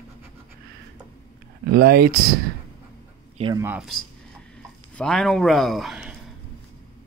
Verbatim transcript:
lights, earmuffs. Final row.